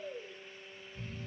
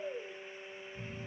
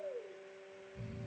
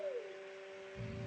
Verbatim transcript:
(no speech)